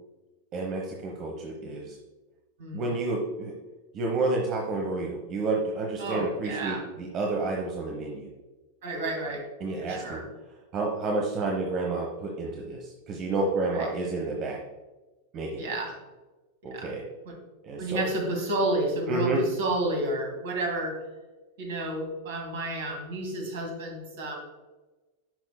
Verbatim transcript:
and Mexican culture is when you you're more than taco and burrito. You un understand and Oh, yeah. appreciate the other items on the menu, Right, right, right. and you For ask them, sure. "How how much time did grandma put into this?" 'Cause you know grandma Right. is in the back making it, Yeah. Yeah. okay? When And when you have so some pozole, some grilled Mhm. pozole or whatever, you know, uh, my, um, niece's husband's, um